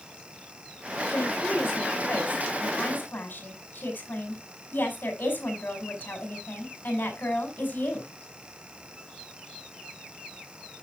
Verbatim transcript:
Confused at first, her eyes flashing, she exclaimed, "Yes, there is one girl who would tell anything, and that girl is you."